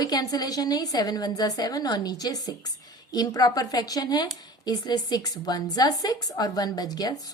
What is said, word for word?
कोई कैंसिलेशन नहीं, seven one जा सेवन और नीचे सिक्स। इम्प्रॉपर फ्रैक्शन है इसलिए सिक्स वन जा सिक्स और वन बच गया